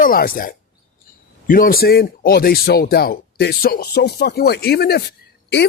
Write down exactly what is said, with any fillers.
realize that. You know what I'm saying? Oh, they sold out. They so so fucking what? Even if